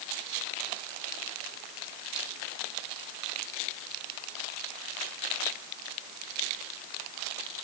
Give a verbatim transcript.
(no speech)